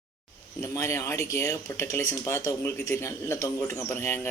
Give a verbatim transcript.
இந்த மாதிரி ஆடிக்கு ஏகப்பட்ட கலெக்ஷன் பார்த்தா உங்களுக்கு தெரியும். நல்லா தொங்க விட்டுங்க பாருங்கள்.